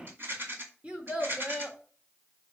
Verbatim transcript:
You go, girl.